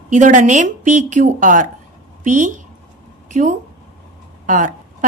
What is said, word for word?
இதோட name P Q R. P Q R.